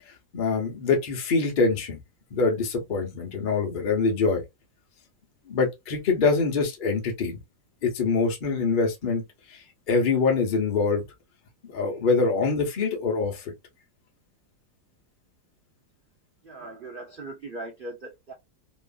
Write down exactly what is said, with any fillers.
um, that you feel tension, the disappointment, and all of that, and the joy. But cricket doesn't just entertain, it's emotional investment. Everyone is involved, uh, whether on the field or off it. Yeah, you're absolutely right. Uh, that, that